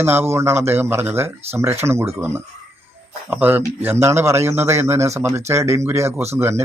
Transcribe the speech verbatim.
നാവ് കൊണ്ടാണ് അദ്ദേഹം പറഞ്ഞത് സംരക്ഷണം കൊടുക്കുമെന്ന്. അപ്പോൾ എന്താണ് പറയുന്നത് എന്നതിനെ സംബന്ധിച്ച് ഡീൻ കുര്യാക്കോസ് തന്നെ